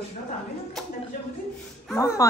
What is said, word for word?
ما